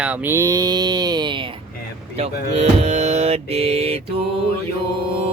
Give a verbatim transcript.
Amin. Happy birthday to you.